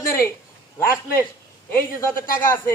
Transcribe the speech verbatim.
last mesh এই যে যত টাকা আছে